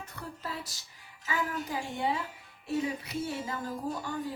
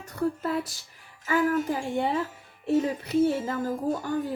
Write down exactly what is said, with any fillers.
quatre patchs à l'intérieur et le prix est d'un euro environ.